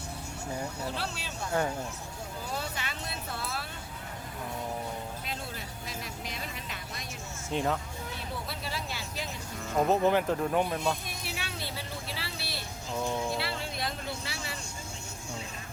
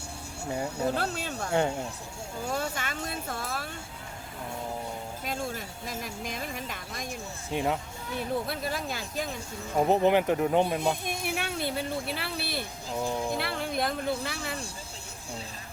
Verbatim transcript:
แม่แม่น้องแม่บ่เออเออโอ้สามหมื่นสองอ๋อแม่ลูกนั่นนั่นแม่มันหันด่ามาอยู่นี่เนาะนี่ลูกมันกำลังย่างเคี่ยงกันสิอ๋อบ่บ่แม่นตัวดูนมแม่นบ่อีนั่งนี่มันลูกอีนั่งนี่อ๋ออีนั่งเหลืองๆมันลูกนั่งนั่น